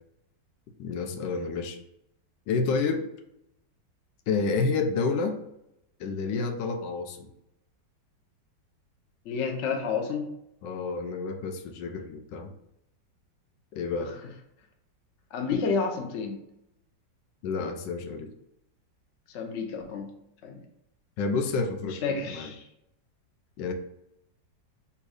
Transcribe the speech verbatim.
نسأل أنا ماشي. إيه طيب، آه، إيه هي الدولة اللي ليها ثلاث عواصم؟ ليها ثلاث عواصم. آه إنك بقى كويس في الجيوغرافي بتاع. إيه بقى؟ أمريكا ليها عاصمتين. لا بس هي مش أمريكا. بس أمريكا اه مش عارف. هي بص هي في مش أفريقيا فاكر. يعني. يعني